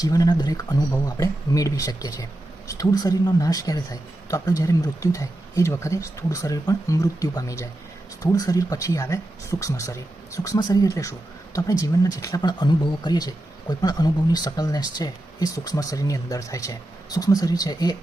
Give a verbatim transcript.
જીવનના દરેક અનુભવો આપણે મેળવી શકીએ છીએ. સ્થૂળ શરીરનો નાશ ક્યારે થાય? તો આપણે જ્યારે મૃત્યુ થાય એ જ વખતે સ્થૂળ શરીર પણ મૃત્યુ પામી જાય. સ્થૂળ શરીર પછી આવે સૂક્ષ્મ શરીર. સૂક્ષ્મ શરીર એટલે શું? તો આપણે જીવનના જેટલા પણ અનુભવો કરીએ છીએ કોઈ પણ અનુભવની સટલનેસ છે એ સૂક્ષ્મ શરીરની અંદર થાય છે. સૂક્ષ્મ શરીર છે એ